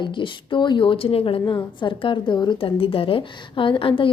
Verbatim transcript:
ಎಷ್ಟೋ ಯೋಜನೆಗಳನ್ನು ಸರ್ಕಾರದವರು ತಂದಿದ್ದಾರೆ. ಅಂಥ